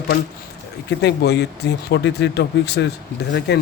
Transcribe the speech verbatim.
आपण कितने forty three topics देख रहे हैं।